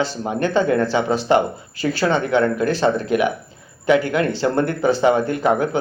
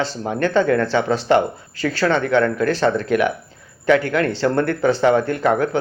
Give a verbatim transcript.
मान्यता देण्याचा प्रस्ताव शिक्षणाधिकाऱ्यांकडे सादर केला। त्या ठिकाणी संबंधित प्रस्तावातील कागदपत्र